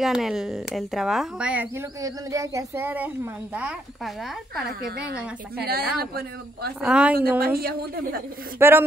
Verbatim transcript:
El, el trabajo. Vaya, aquí lo que yo tendría que hacer es mandar, pagar para que vengan a sacar el agua. Ay, no. Juntas, pero